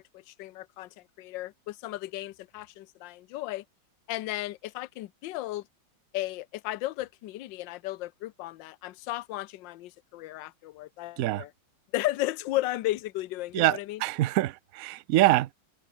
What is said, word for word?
Twitch streamer, content creator with some of the games and passions that I enjoy. And then if I can build a, if I build a community and I build a group on that, I'm soft launching my music career afterwards. I yeah. That, that's what I'm basically doing. You yeah. know what I mean? Yeah.